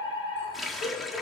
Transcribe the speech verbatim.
(no speech)